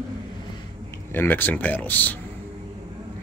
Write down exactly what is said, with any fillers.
and mixing paddles.